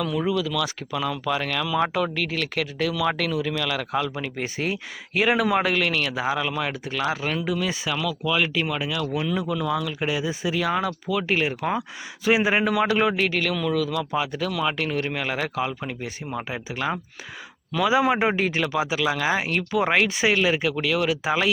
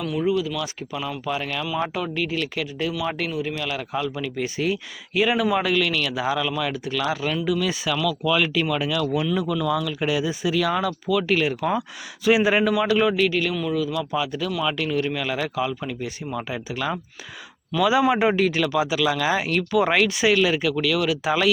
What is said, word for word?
முழுவதுமாக ஸ்கிப் பண்ணாமல் பாருங்கள். மாட்டோட டீட்டெயில் கேட்டுட்டு மாட்டின் உரிமையாளரை கால் பண்ணி பேசி இரண்டு மாடுகளையும் நீங்கள் தாராளமாக எடுத்துக்கலாம். ரெண்டுமே செம குவாலிட்டி மாடுங்க, ஒன்றுக்கு ஒன்று வாங்கல் கிடையாது, சரியான போட்டியில் இருக்கும். ஸோ இந்த ரெண்டு மாடுகளோட டீட்டெயிலையும் முழுவதுமாக பார்த்துட்டு மாட்டின் உரிமையாளரை கால் பண்ணி பேசி மாட்டை எடுத்துக்கலாம். மொதல் மாட்டோட டீட்டெயிலை பார்த்துடலாங்க. இப்போது ரைட் சைடில் இருக்கக்கூடிய ஒரு தலை